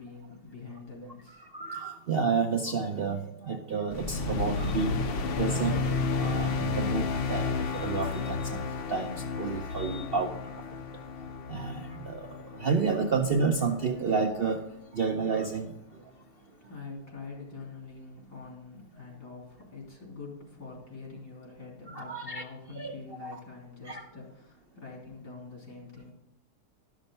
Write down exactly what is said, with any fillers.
being behind the lens. Yeah, I understand. Uh, it, uh, it's about being present uh, in the moment, and photography can sometimes pull you out of it. And uh, have you ever considered something like uh, journalizing? I tried journaling on and off. It's good for clearing your head, but I often feel like I'm just uh, writing down the same thing.